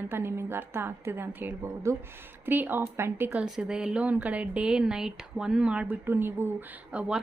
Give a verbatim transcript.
ಅಂತ ನಿಮಗೆ ಅರ್ಥ ಆಗ್ತಿದೆ ಅಂತ ಹೇಳ್ಬೋದು. ತ್ರೀ ಆಫ್ ಪೆಂಟಿಕಲ್ಸ್ ಇದೆ. ಎಲ್ಲೋ ಒಂದು ಕಡೆ ಡೇ ನೈಟ್ ಒನ್ ಮಾಡಿಬಿಟ್ಟು ನೀವು ವರ್ಕ್